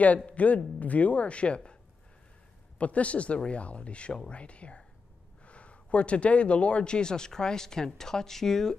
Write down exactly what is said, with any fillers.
get good viewership. But this is the reality show right here, where today the Lord Jesus Christ can touch you